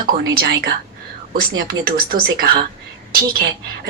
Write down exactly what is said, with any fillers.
कोने जाएगा। उसने अपने दोस्तों से कहा, ठीक है